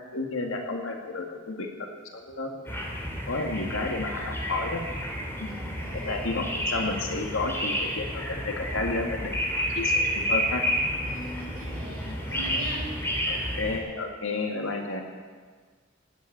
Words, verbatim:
Đương nhiên là không phải phụ được công việc và cuộc sống nó có rất nhiều cái để mà học hỏi đó. Hiện tại hy vọng sau mình sẽ có nhiều thời gian để các khá lớn mình chia sẻ nhiều hơn ha. Ok, ok, bye bye nè.